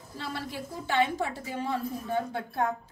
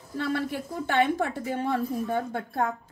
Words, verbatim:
నా మనకి ఎక్కువ టైం పట్టదేమో అనుకుంటారు, బట్ కాకపోతే